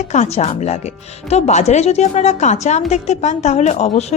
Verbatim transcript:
কাঁচা আম লাগে। তো বাজারে যদি আপনারা কাঁচা আম দেখতে পান তাহলে অবশ্যই